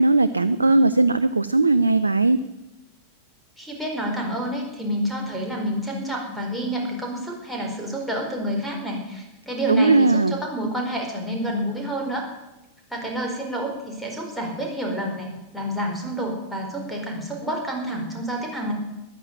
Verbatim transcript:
nói lời cảm ơn và xin lỗi trong cuộc sống hàng ngày vậy? Khi biết nói cảm ơn ấy thì mình cho thấy là mình trân trọng và ghi nhận cái công sức hay là sự giúp đỡ từ người khác này. Cái điều Đúng này thì giúp cho ha. các mối quan hệ trở nên gần gũi hơn nữa. Và cái lời xin lỗi thì sẽ giúp giải quyết hiểu lầm này, làm giảm xung đột và giúp cái cảm xúc bớt căng thẳng trong giao tiếp hàng ngày.